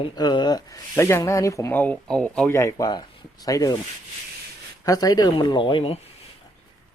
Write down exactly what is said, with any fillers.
เออแล้วยางหน้านี่ผมเอาเอาเอาใหญ่กว่าไซส์เดิมถ้าไซส์เดิมมันร้อยมั้ง